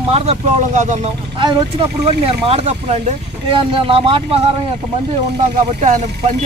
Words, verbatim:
మాట తప్పేవాళ్ళం కాదన్నాం. ఆయన వచ్చినప్పుడు కూడా నేను మాట తప్పునండి, నా మాట ప్రకారం ఇంతమంది ఉన్నాం కాబట్టి ఆయన పని